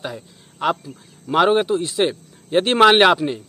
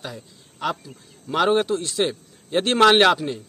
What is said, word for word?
है। आप मारोगे तो इससे, यदि मान लिया आपने